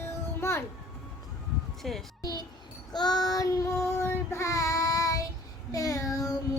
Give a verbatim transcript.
মন শেষ কোন মোর ভাই